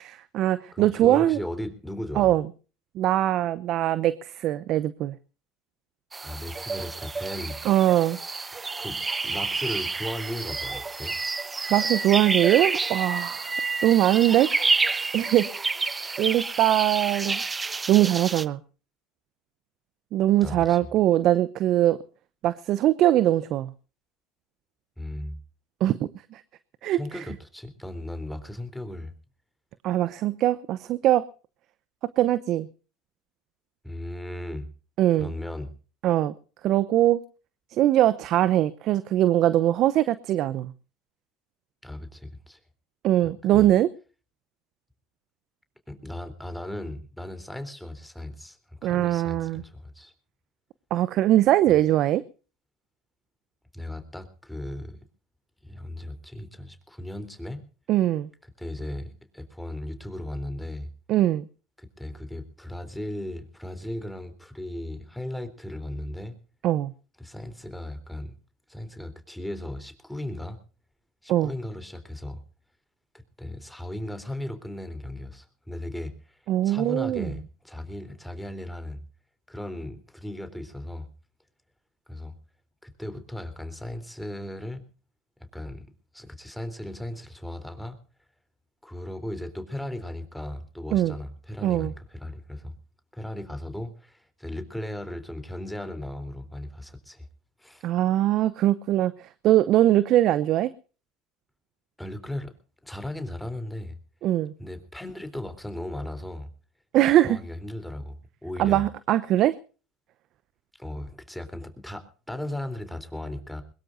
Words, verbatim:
아 너 그럼 그건 좋아하는 혹시 어디 누구 좋아해? 어. 나 나 맥스 레드불. 아 맥스 베레스타펜. 어. 그 막스를 좋아하는 이유가 뭐야 혹시? 막스 좋아하는 이유? 와 너무 많은데? 일단 너무 잘하잖아. 너무 아 그치. 잘하고 난 그 막스 성격이 너무 좋아. 음. 성격이 어떻지? 난 난 막스 성격을 아 막스 성격? 막스 성격 화끈하지. 음. 응. 그런 면. 어. 그러고 심지어 잘해. 그래서 그게 뭔가 너무 허세 같지가 않아. 아 그치, 그치. 응. 딱 그 너는? 음 난 아 나는 나는 사이언스 좋아하지 사이언스. 칼로리스 사이언스를 아. 좋아하지. 아 그래? 근데 사이언스 왜 좋아해? 내가 딱 그 이게 언제였지? 이천십구 년쯤에 음. 그때 이제 에프원 유튜브로 봤는데 음. 그때 그게 브라질 브라질 그랑프리 하이라이트를 봤는데 어. 그 사이언스가 약간 사이언스가 그 뒤에서 십구 위인가? 십구 어. 위인가로 시작해서 그때 사 위인가 삼 위로 끝내는 경기였어. 근데 되게 오. 차분하게 자기 일 자기 할 일 하는 그런 분위기가 또 있어서 그래서 그때부터 약간 사이언스를 약간 스 그치 사이언스를 사이언스를 좋아하다가 그러고 이제 또 페라리 가니까 또 응. 멋있잖아. 페라리 어. 가니까 페라리. 그래서 페라리 가서도 이제 르클레어를 좀 견제하는 마음으로 많이 봤었지. 아 그렇구나. 너 너는 르클레르 안 좋아해? 아 르클레르 잘하긴 잘하는데 응. 근데 팬들이 또 막상 너무 많아서 좋아하기가 힘들더라고 아 오히려. 막 아 그래? 어 그치. 약간 다 다 다른 사람들이 다 좋아하니까.